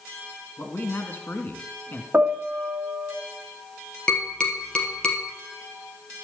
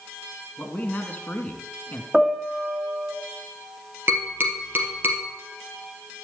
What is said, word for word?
What we have is free. And